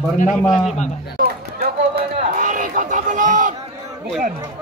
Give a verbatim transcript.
bernama Joko Mana. Bukan.